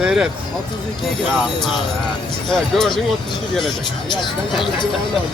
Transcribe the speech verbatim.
Seyret. otuz iki gelecek. Ya, he, gördün otuz iki gelecek.